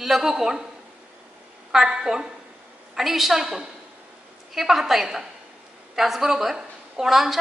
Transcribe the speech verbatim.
लघुकोण, काटकोण आणि विशाल कोण हे पाहता येतात. त्याचबरोबर कोणांच्या